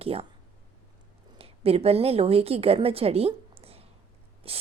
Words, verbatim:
किया। बिरबल ने लोहे की गर्म छड़ी